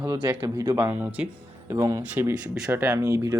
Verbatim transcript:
হলো যে একটা ভিডিও বানানো উচিত এবং সেই বিষয়টা আমি এই ভিডিও